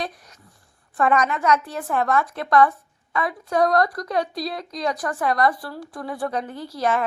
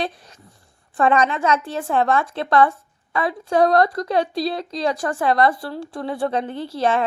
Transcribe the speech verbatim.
फरहाना जाती है शहबाज के पास एंड शहबाज को कहती है कि अच्छा शहबाज सुन, तूने जो गंदगी किया है